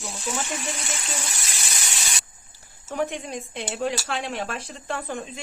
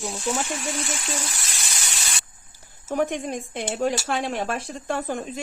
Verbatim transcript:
Domateslerimizi ekliyoruz. Domatesimiz e, böyle kaynamaya başladıktan sonra üzerine